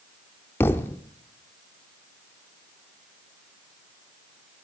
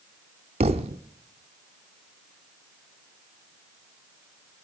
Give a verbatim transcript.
(no speech)